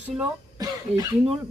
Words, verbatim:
ছিল এই টিনুল